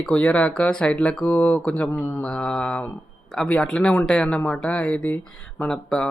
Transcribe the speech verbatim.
కొయ్యరాక సైడ్లకు కొంచెం అవి అట్లనే ఉంటాయి అన్నమాట. ఇది మన